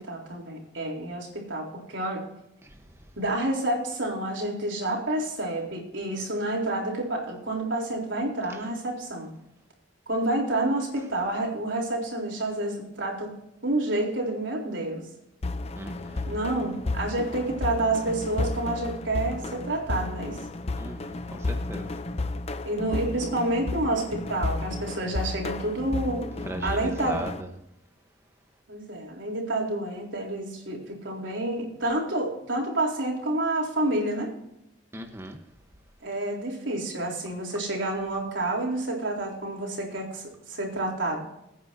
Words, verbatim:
também. É, em hospital, porque olha, da recepção a gente já percebe isso na entrada, que, quando o paciente vai entrar na recepção. Quando vai entrar no hospital, o recepcionista às vezes trata de um jeito que eu digo, meu Deus. Não, a gente tem que tratar as pessoas como a gente quer ser tratado, não é isso? Com certeza. E, no, e principalmente no hospital, que as pessoas já chegam tudo alentadas. Pois é, além de estar doente, eles ficam bem, tanto, tanto o paciente como a família, né? Uhum. É difícil, assim, você chegar num local e não ser tratado como você quer ser tratado.